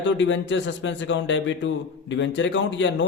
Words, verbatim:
तो debenture suspense account debit to debenture account या no